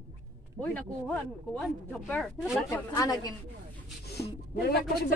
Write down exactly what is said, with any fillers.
Uy, nakuha, kuhan, chopper. Ana gin.